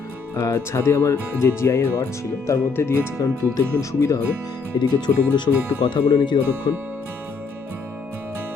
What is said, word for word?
ছাদে আমার যে জিআইয়ের রড ছিল তার মধ্যে দিয়েছি, কারণ তুলতে একদম সুবিধা হবে। এদিকে ছোটোগুলোর সঙ্গে একটু কথা বলে নিচ্ছি ততক্ষণ।